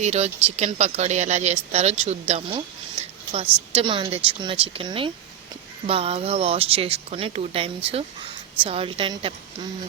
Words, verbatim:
ఈరోజు చికెన్ పకోడీ ఎలా చేస్తారో చూద్దాము. ఫస్ట్ మనం తెచ్చుకున్న చికెన్ని బాగా వాష్ చేసుకొని టూ టైమ్స్ సాల్ట్ అండ్